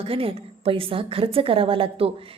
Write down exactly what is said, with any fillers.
दवाखान्यात पैसा खर्च करावा लागतो.